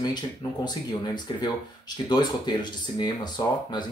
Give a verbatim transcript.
infelizmente não conseguiu, né? Ele escreveu acho que dois roteiros de cinema só, mas